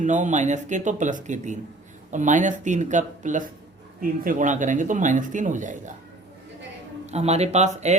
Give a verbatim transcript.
नौ minus के तो plus के तीन, और माइनस तीन का प्लस तीन से गुणा करेंगे तो माइनस तीन हो जाएगा। हमारे पास